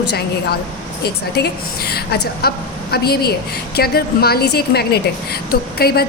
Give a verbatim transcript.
जाएंगे यार एक साथ, ठीक है। अच्छा अब अब ये भी है कि अगर मान लीजिए एक मैग्नेट है तो कई बार